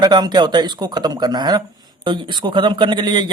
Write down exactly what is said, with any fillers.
काम क्या होता है, इसको खत्म करना है ना। तो इसको खत्म करने के लिए